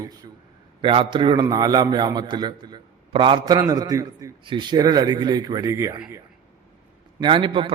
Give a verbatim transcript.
രാത്രിയുടെ നാലാം യാമത്തില് പ്രാർത്ഥന നിർത്തി ശിഷ്യരുടെ അരികിലേക്ക് വരികയാണ്. ഞാനിപ്പോ